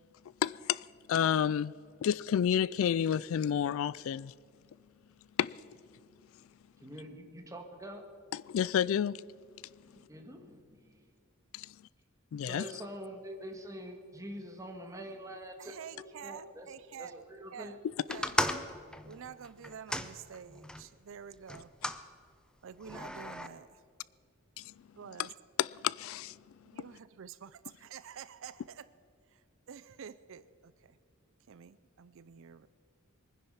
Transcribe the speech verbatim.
um, just communicating with him more often. You, you talk to God? Yes, I do. You do? Yes. So song, they, they sing Jesus on the main line. Hey, Cat. Hey, Cat. Cat. We're not going to do that on this stage. There we go. Like, we're not doing that. But you don't have to respond to that. Okay. Kimmy, I'm giving you